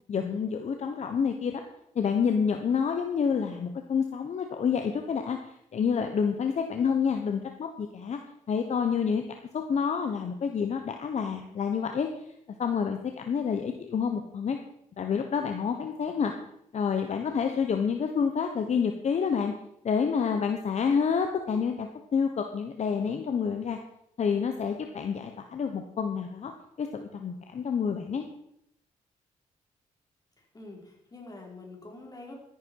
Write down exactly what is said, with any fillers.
giận dữ, trống rỗng này kia đó, thì bạn nhìn nhận nó giống như là một cái cơn sóng nó trỗi dậy trước cái đã. Dạng như là đừng phán xét bản thân nha, đừng trách móc gì cả, hãy coi như những cái cảm xúc nó là một cái gì nó đã là là như vậy ấy, là xong rồi bạn sẽ cảm thấy là dễ chịu hơn một phần ấy. Tại vì lúc đó bạn hổng có phán xét nè, rồi bạn có thể sử dụng những cái phương pháp là ghi nhật ký đó bạn, để mà bạn xả hết tất cả những cái cảm xúc tiêu cực, những cái đè nén trong người bạn ra, thì nó sẽ giúp bạn giải tỏa được một phần nào đó cái sự trầm cảm trong người bạn ấy. Ừm, nhưng mà mình cũng đang